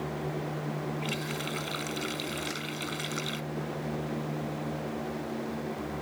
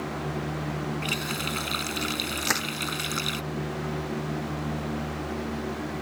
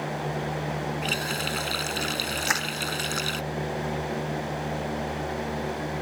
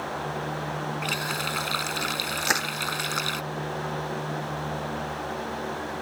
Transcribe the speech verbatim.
(no speech)